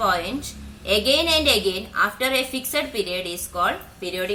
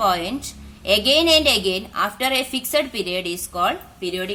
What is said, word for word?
point again and again after a fixed period is called periodic